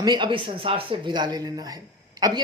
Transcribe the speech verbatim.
हमें अब इस संसार से विदा ले लेना है। अब ये